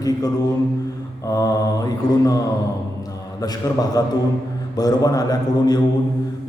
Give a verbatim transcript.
की करून इकडून लष्कर भागातून भैरबा नाल्याकडून येऊन